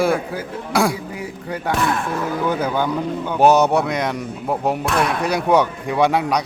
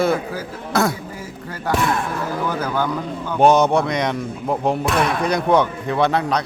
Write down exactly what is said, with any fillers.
เคยมีเคยตั้งซื้ออยู่แต่ว่ามันบ่บ่แม่นบ่ผมบ่เคยคือจังพวกที่ว่านัก